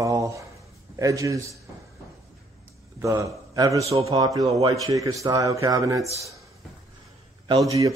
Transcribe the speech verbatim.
all edges. The ever so popular white shaker style cabinets. L G